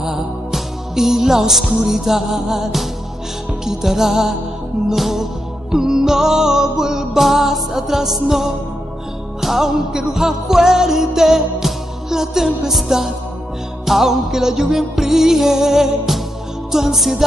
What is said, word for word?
Y la oscuridad quitará. No, no vuelvas atrás, no. Aunque ruja fuerte la tempestad, aunque la lluvia enfríe tu ansiedad.